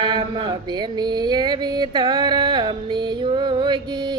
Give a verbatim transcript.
રામ બેની એવી ધરમની યોગી